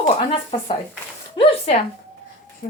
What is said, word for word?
О, вона спасає. Ну все.